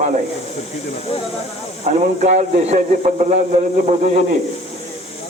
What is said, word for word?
आणि म्हणून काल देशाचे पंतप्रधान नरेंद्र मोदीजींनी